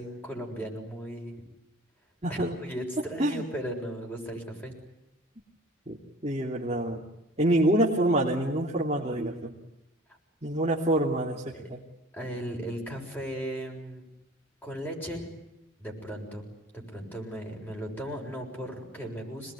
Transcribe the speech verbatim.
un colombiano muy, muy extraño, pero no me gusta el café. Sí, es verdad. En ninguna forma, en ningún formato de café. Ninguna forma de aceptar. El, el café con leche, de pronto, de pronto me, me lo tomo, no porque me guste.